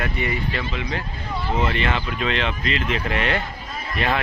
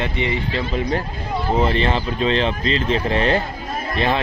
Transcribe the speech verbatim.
जाती है इस टेम्पल में। और यहाँ पर जो ये आप भीड़ देख रहे हैं, यहाँ